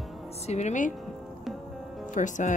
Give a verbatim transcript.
See what I mean? First side.